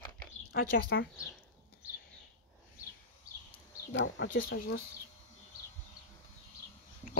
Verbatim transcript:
Aceasta. Dau acesta jos.